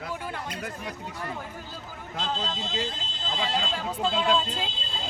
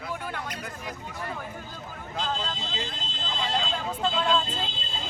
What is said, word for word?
করুন, আমাদের সাথে করুন, হইহুল্লোড় করুন, খাওয়া দাওয়া করুন, এখানে কোনো মেলারও ব্যবস্থা করা আছে।